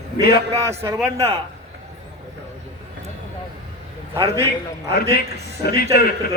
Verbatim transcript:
मी आपल्या सर्वांना हार्दिक हार्दिक सदिच्छा व्यक्त करतो।